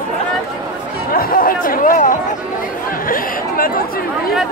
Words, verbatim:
Tu vois, tu m'attends que tu le dis.